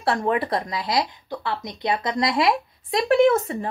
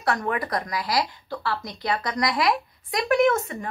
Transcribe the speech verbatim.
convert करना है तो आपने क्या करना है, सिंपली उस